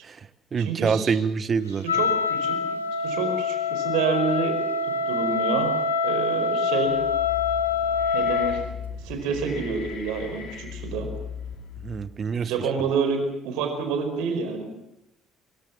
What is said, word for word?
Çünkü Kase s gibi bir şeydi su zaten. çok küçük, su çok küçük, ısı değerleri tutturulmuyor. Eee, şey, ne denir, strese giriyordur bir de hayvan küçük suda. Hımm, bilmiyoruz ki hiç Japon balığı balık öyle ufak bir balık değil yani.